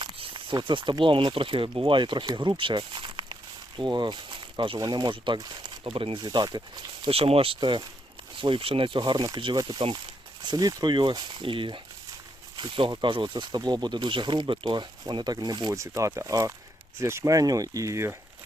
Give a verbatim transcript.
це стебло воно трохи буває трохи грубше, то кажу, вони можуть так добре не з'їдати. Ви ще можете свою пшеницю гарно підживити там селітрою, і від цього, кажу, це стебло буде дуже грубе, то вони так не будуть з'їдати. А з ячменю і